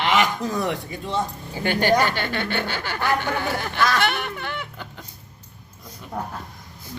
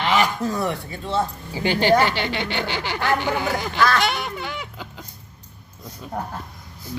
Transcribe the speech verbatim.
Ah, segitu ah. Ah, bener-bener. Ah.